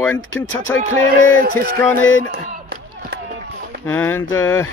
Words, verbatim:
And can Toto clear it? It's gone in. And uh,